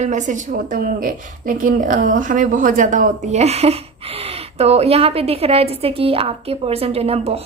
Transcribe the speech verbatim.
Message होते होंगे, लेकिन आ, हमें बहुत ज़्यादा होती है। तो यहाँ पे दिख रहा है जैसे कि आपके पर्सन जो है ना बहुत